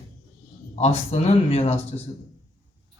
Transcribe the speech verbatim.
Aslanın mirasçısıdır.